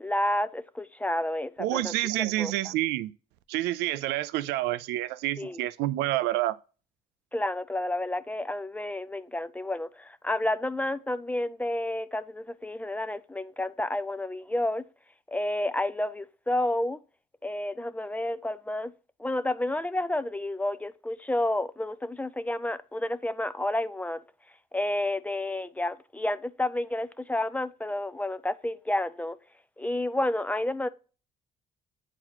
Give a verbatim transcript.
¿La has escuchado esa? Uy, sí, sí, sí, sí, sí. Sí, sí, sí, esa la he escuchado. Sí, esa sí, sí. sí es muy buena, la verdad. Claro, claro, la verdad que a mí me, me encanta. Y bueno, hablando más también de canciones así en general, me encanta I Wanna Be Yours, eh, I Love You So, eh, déjame ver cuál más. Bueno, también Olivia Rodrigo, yo escucho, me gusta mucho que se llama, una que se llama All I Want, eh, de ella. Y antes también yo la escuchaba más, pero bueno, casi ya no. Y bueno, hay demás